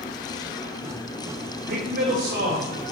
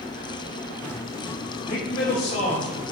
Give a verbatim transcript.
Middle song.